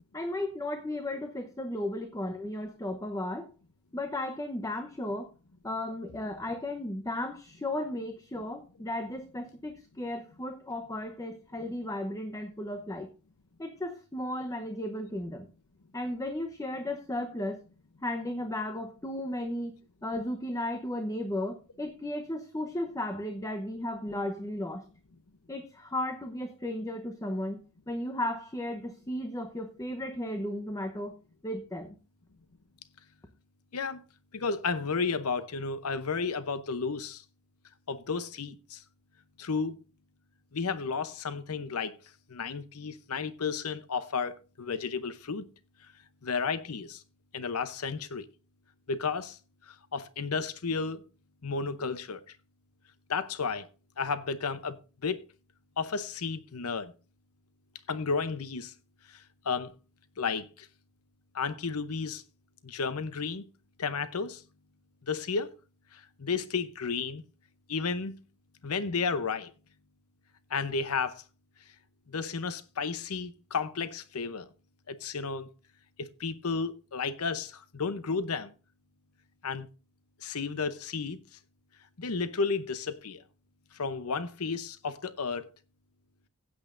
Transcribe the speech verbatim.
I might not be able to fix the global economy or stop a war, but I can damn sure, um, uh, I can damn sure make sure that this specific square foot of Earth is healthy, vibrant, and full of life. It's a small, manageable kingdom, and when you share the surplus, handing a bag of too many uh, zucchini to a neighbor, it creates a social fabric that we have largely lost. It's hard to be a stranger to someone when you have shared the seeds of your favorite heirloom tomato with them. Yeah, because I worry about, you know, I worry about the loss of those seeds. Through we have lost something like ninety ninety percent of our vegetable fruit varieties in the last century because of industrial monoculture. That's why I have become a bit of a seed nerd. I'm growing these um, like Auntie Ruby's German green tomatoes this year. They stay green even when they are ripe, and they have this, you know, spicy complex flavor. It's, you know, if people like us don't grow them and save the seeds, they literally disappear from one face of the earth